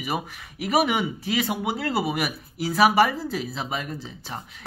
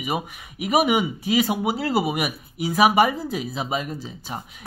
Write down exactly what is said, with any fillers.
그죠? 이거는 뒤에 성분 읽어보면 인산발근제, 인산발근제. 자,